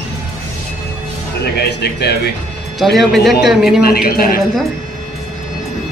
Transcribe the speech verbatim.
चलिए गाइस देखते हैं अभी। चलिए अभी देखते हैं मिनिमम कितना निकलता है।